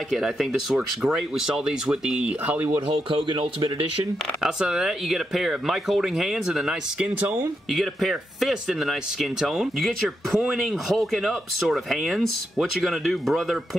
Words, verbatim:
It. I think this works great. We saw these with the Hollywood Hulk Hogan Ultimate Edition. Outside of that, you get a pair of mic holding hands in the nice skin tone. You get a pair of fists in the nice skin tone. You get your pointing, hulking up sort of hands. What you gonna do, brother?